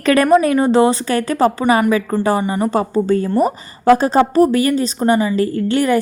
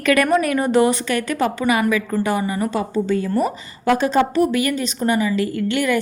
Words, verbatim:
ఇక్కడేమో నేను దోసకైతే పప్పు నానబెట్టుకుంటా ఉన్నాను. పప్పు బియ్యము ఒక కప్పు బియ్యం తీసుకున్నానండి. ఇడ్లీ రైస్